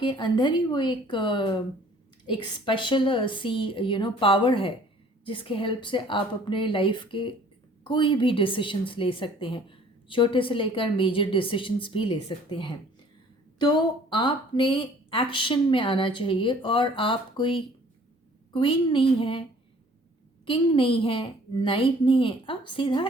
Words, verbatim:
कि अंदर ही वो एक एक special C you know power है जिसके हेल्प से आप अपने लाइफ के कोई भी डिसीशंस ले सकते हैं, छोटे से लेकर मेजर डिसीशंस भी ले सकते हैं। तो आपने एक्शन में आना चाहिए और आप कोई क्वीन नहीं है, किंग नहीं है, नाइट नहीं है, आप सीधा